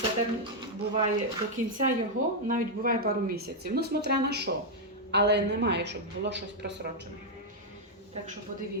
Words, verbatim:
Це так буває до кінця його, навіть буває пару місяців. Ну, смотря на що. Але немає, щоб було щось просрочене. Так що подивіться.